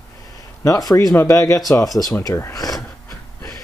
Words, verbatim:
Not freeze my baguettes off this winter.